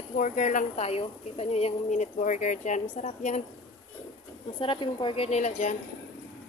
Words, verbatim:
burger lang tayo. Kita nyo yung minute burger dyan. Masarap yan. Masarap yung burger nila dyan.